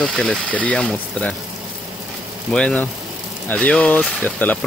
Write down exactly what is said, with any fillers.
Lo que les quería mostrar. Bueno, adiós y hasta la próxima.